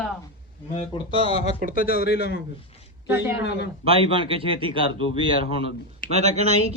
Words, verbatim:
ਮੈਂ ਕੁੜਤਾ ਆਹ ਕੁੜਤਾ ਚਾਦਰੀ ਲਾਵਾਂ ਫਿਰ ਕੀ ਬਣਾ ਲਾਂ ਬਾਈ ਬਣ ਕੇ ਛੇਤੀ ਕਰ ਦੋ ਵੀ ਯਾਰ ਹੁਣ ਮੈਂ ਤਾਂ ਕਹਿਣਾ ਹੀ